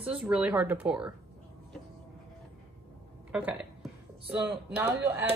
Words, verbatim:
This is really hard to pour. Okay, so now you'll add